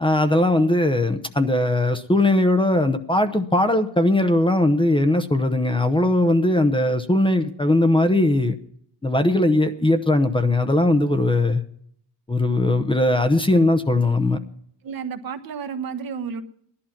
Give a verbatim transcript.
அ அதெல்லாம் வந்து அந்த சூழ்நிலையோட அந்த பாட்டு பாடல் கவிஞர்கள்லாம் வந்து என்ன சொல்றதுங்க? அவ்வளோ வந்து அந்த சூழ்நிலைக்கு தகுந்த மாரி இந்த வரிகள இய இயற்றுறாங்க பாருங்க. அதெல்லாம் வந்து ஒரு ஒரு ஒரு அதிசயம் தான் சொல்லணும் நம்ம. இல்ல அந்த பாட்டுல வர மாதிரி உங்களோட